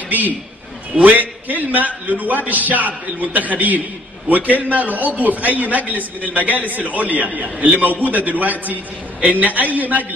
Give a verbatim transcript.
وكلمة لنواب الشعب المنتخبين وكلمة لعضو في أي مجلس من المجالس العليا اللي موجودة دلوقتي، إن أي مجلس